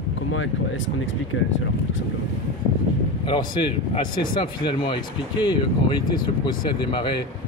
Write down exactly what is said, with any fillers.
Comment est-ce qu'on explique cela, tout simplement? Alors c'est assez simple finalement à expliquer. En réalité, ce procès a démarré